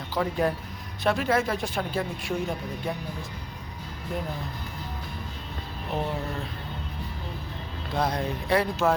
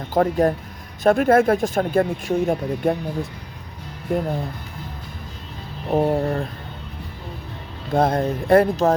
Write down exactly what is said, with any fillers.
caught again. So I believe the other guy just trying to get me killed up by the gang members, you know, or by anybody.